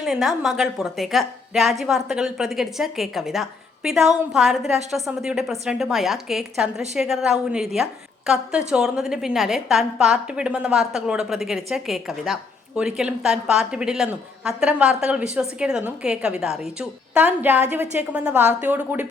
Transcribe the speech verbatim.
നിന്ന് മകൾ പുറത്തേക്ക്. രാജ്യവാർത്തകളിൽ പ്രതികരിച്ച കെ കവിത. പിതാവും ഭാരത രാഷ്ട്ര സമിതിയുടെ പ്രസിഡന്റുമായ കെ ചന്ദ്രശേഖര റാവുവിന് എഴുതിയ കത്ത് ചോർന്നതിന് പിന്നാലെ താൻ പാർട്ടി വിടുമെന്ന വാർത്തകളോട് പ്രതികരിച്ച കെ കവിത. ഒരിക്കലും താൻ പാർട്ടി വിടില്ലെന്നും അത്തരം വാർത്തകൾ വിശ്വസിക്കരുതെന്നും കെ കവിത അറിയിച്ചു. താൻ രാജിവെച്ചേക്കുമെന്ന വാർത്തയോടുകൂടി